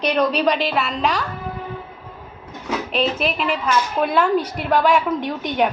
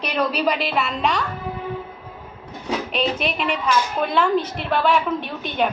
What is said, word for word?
रविवारे रान्ना এই যে এখানে ভাত করলাম। মিষ্টির বাবা এখন ডিউটি যাবে।